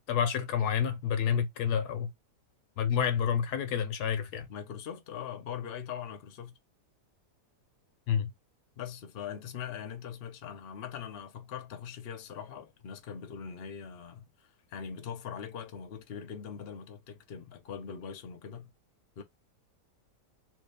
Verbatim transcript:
تبع شركة معينة، برنامج كده أو مجموعة برامج، حاجة كده مش عارف يعني. مايكروسوفت، اه باور بي اي طبعا مايكروسوفت. مم. بس فانت سمعت يعني، انت ما سمعتش عنها عامه. انا فكرت اخش فيها الصراحه، الناس كانت بتقول ان هي يعني بتوفر عليك وقت ومجهود كبير جدا بدل ما تقعد تكتب اكواد بالبايثون وكده. لا.